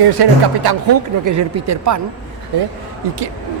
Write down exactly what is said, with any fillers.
Quiere ser el Capitán Hook, no quiere ser Peter Pan, ¿eh? Y que,